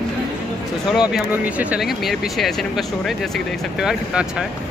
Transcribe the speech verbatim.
तो चलो अभी हम लोग नीचे चलेंगे। मेरे पीछे एच एंड एम का स्टोर है, जैसे कि देख सकते हो यार कितना अच्छा है।